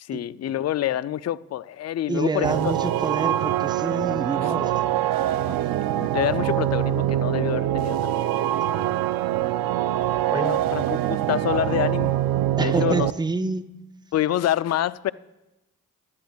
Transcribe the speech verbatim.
Sí, y luego le dan mucho poder y, y luego le por dan eso, mucho poder porque sí. Le dan mucho protagonismo que no debió haber tenido también. Bueno, Franco, un gustazo hablar de anime. De hecho, nos sí. pudimos dar más, pero